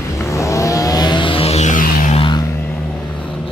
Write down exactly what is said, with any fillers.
(no speech)